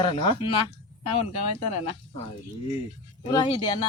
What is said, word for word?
না না এমন কামাইতারে না আরে পুরা হি দেয়া না